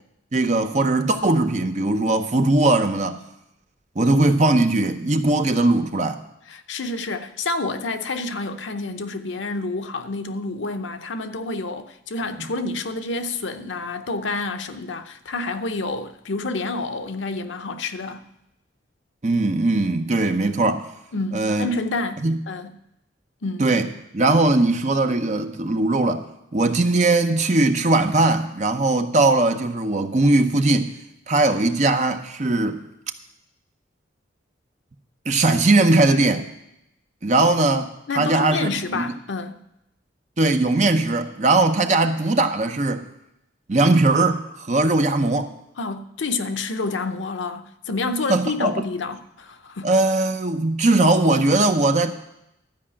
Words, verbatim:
这个或者是豆制品，比如说腐竹啊什么的，我都会放进去，一锅给它卤出来。是是是，像我在菜市场有看见，就是别人卤好那种卤味嘛，他们都会有，就像除了你说的这些笋呐、豆干啊什么的，它还会有，比如说莲藕，应该也蛮好吃的。嗯嗯，对，没错儿。嗯，呃，鹌鹑蛋，嗯嗯对，然后你说到这个卤肉了，我今天去吃晚饭，然后到了就是我公寓附近，它有一家是陕西人开的店，然后呢，他那都是家是面食吧？嗯，对有面食，然后他家主打的是凉皮儿和肉夹馍。哦，最喜欢吃肉夹馍了，怎么样？做的地道不地道？呃，至少我觉得我在